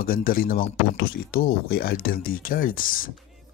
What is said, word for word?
Maganda rin namang puntos ito kay Alden Richards.